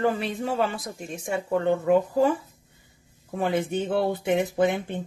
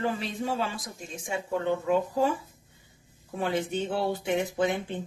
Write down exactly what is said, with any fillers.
Lo mismo, vamos a utilizar color rojo. Como les digo, ustedes pueden pintar